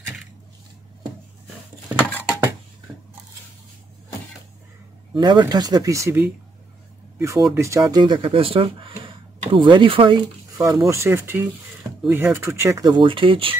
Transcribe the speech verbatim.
Never touch the P C B before discharging the capacitor. To verify for more safety, we have to check the voltage.